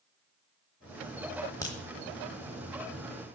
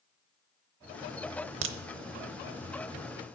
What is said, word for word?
(no speech)